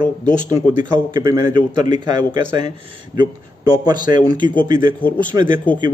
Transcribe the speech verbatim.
दोस्तों को दिखाओ कि भाई मैंने जो उत्तर लिखा है वो कैसा है, जो टॉपर्स है उनकी कॉपी देखो और उसमें देखो कि